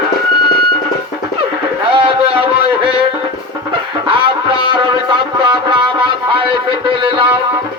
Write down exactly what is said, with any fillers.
আপনার আমি তত্ত্ব আমরা মাথায় পেতে নিলাম।